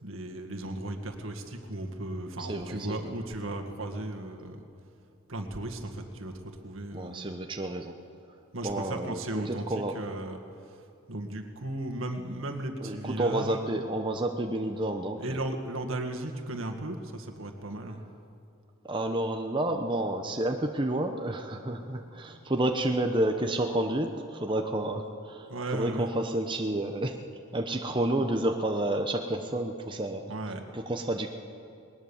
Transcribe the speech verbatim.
les, les endroits hyper touristiques où on peut, enfin où, tu vois, où tu vas croiser euh, plein de touristes en fait, tu vas te retrouver. Euh... Ouais, c'est vrai, tu as raison. Moi, je bon, préfère quand c'est authentique. Euh, donc du coup, même, même les petits Écoute, villages... on va zapper, on va zapper Benidorm. Donc. Et l'Andalousie, tu connais un peu? Ça, ça pourrait être pas mal. Alors là, bon, c'est un peu plus loin. Faudra que tu m'aides question conduite. Faudra qu'on ouais, faudrait ouais, qu'on ouais. fasse un petit, euh, un petit chrono, deux heures par euh, chaque personne pour ça, ouais. pour qu'on se radique.